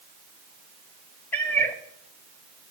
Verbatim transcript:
(no speech)